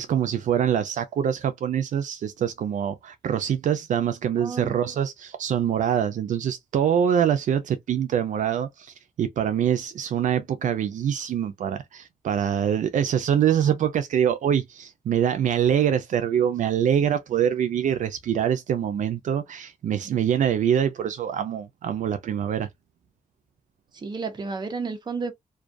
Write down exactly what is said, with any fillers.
Es como si fueran las sakuras japonesas, estas como rositas, nada más que en vez de ser Oh, rosas son moradas. Entonces toda la ciudad se pinta de morado y para mí es, es una época bellísima para, para, esas son de esas épocas que digo, hoy me da, me alegra estar vivo, me alegra poder vivir y respirar este momento, me, me llena de vida y por eso amo, amo la primavera. sí, la primavera en el fondo es